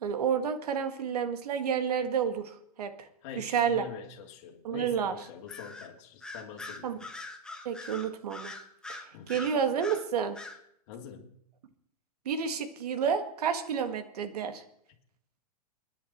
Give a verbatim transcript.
Hani oradan karanfiller mesela yerlerde olur hep. Hayır, şunu Düşerler. demeye çalışıyorum. Neyse Alırlar. boş ver, bu son tartışırız. Sen bana sor Tamam. lütfen. Peki unutma ama. Hı. Geliyor, hazır mısın? Hazırım. Bir ışık yılı kaç kilometredir?